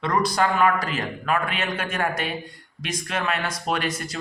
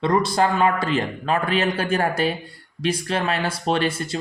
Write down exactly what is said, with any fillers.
Roots R not real. Not real कधी राहते? बी square minus four ए C ची